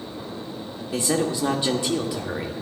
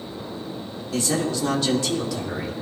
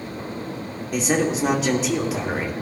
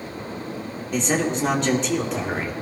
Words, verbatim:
They said it was not genteel to hurry.